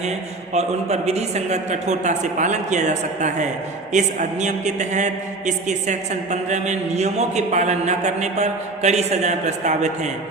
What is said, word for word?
हैं और उन पर विधि संगत कठोरता से पालन किया जा सकता है। इस अधिनियम के तहत इसके सेक्शन पंद्रह में नियमों के पालन न करने पर कड़ी सजाएं प्रस्तावित हैं।